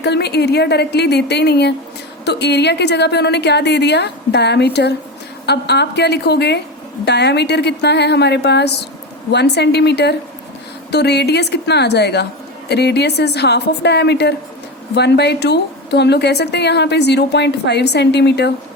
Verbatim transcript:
Circle में area directly देते ही नहीं है, तो एरिया की जगह पे उन्होंने क्या दे दिया, डायामीटर। अब आप क्या लिखोगे, डायामीटर कितना है हमारे पास, वन सेंटीमीटर, तो रेडियस कितना आ जाएगा, radius is half of diameter, one by two, तो हम लोग कह सकते हैं यहाँ पे जीरो पॉइंट फाइव सेंटीमीटर।